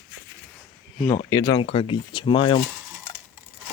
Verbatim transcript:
No, jedzonko jak widzicie mają.